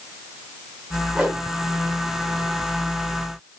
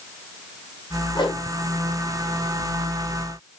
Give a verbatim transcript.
(no speech)